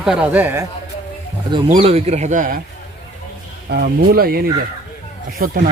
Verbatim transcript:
ಥರ ಅದೇ ಅದು ಮೂಲ ವಿಗ್ರಹದ ಮೂಲ ಏನಿದೆ ಅಶ್ವತ್ಥನಾರಾಯಣ